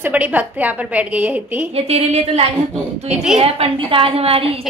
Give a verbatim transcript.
सबसे बड़ी भक्त यहाँ पर बैठ गई है हिती। ये तेरे लिए तो लाई है, तू तू है पंडित आज हमारी।